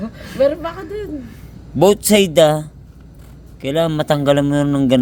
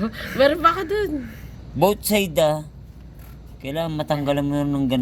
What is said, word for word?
Meron pa ka dun. Both side ah. Kailangan matanggalan mo ng ganun.